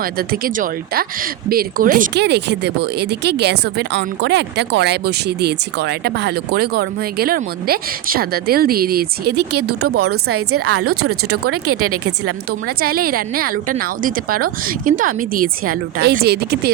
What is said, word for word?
ময়দা থেকে জলটা বের করে ঢেকে রেখে দেব। এদিকে গ্যাস ওভেন অন করে একটা কড়াই বসিয়ে দিয়েছি। কড়াইটা ভালো করে গরম হয়ে গেলে ওর মধ্যে সাদা তেল দিয়ে দিয়েছি। এদিকে দুটো বড় সাইজের আলু ছোট ছোট করে কেটে রেখেছিলাম। তোমরা চাইলে এই রান্নায় আলুটা নাও দিতে পারো, কিন্তু আমি দিয়েছি আলুটা। এই যে এদিকে